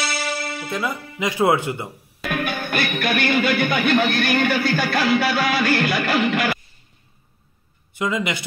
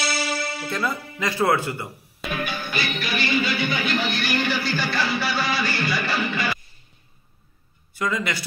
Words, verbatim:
ఓకేనా? Next word చూద్దాం. చూడండి నెక్స్ట్